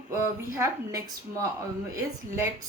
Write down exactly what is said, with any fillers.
uh, we have next uh, is let's